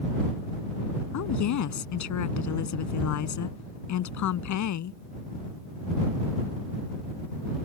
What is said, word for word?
Oh, yes, interrupted Elizabeth Eliza, and Pompeii.